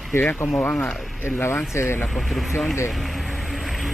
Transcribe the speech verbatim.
Y vean cómo van a, el avance de la construcción de